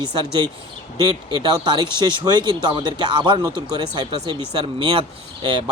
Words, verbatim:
ভিসার যেই ডেট এটাও তারিখ শেষ হয়ে কিন্তু আমাদেরকে আবার নতুন করে সাইপ্রাসে ভিসার মেয়াদ